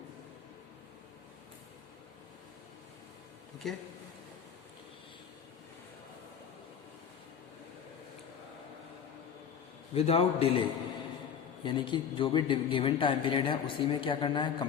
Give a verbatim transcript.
Okay. Without delay, यानी कि जो भी गिवन टाइम पीरियड है उसी में क्या करना है,